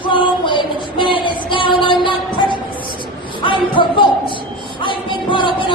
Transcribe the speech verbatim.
Wrong when man is down, I'm not prejudiced. I'm provoked. I've been brought up in a